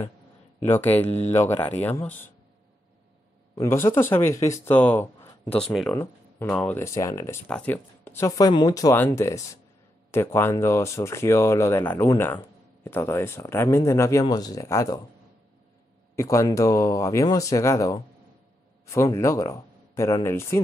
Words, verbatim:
lo que lograríamos? ¿Vosotros habéis visto dos mil uno, una odisea en el espacio? Eso fue mucho antes de cuando surgió lo de la luna y todo eso. Realmente no habíamos llegado. Y cuando habíamos llegado, fue un logro. Pero en el cine